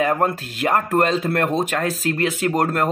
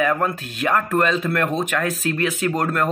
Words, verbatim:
eleventh या twelfth में हो, चाहे सीबीएसई बोर्ड में हो,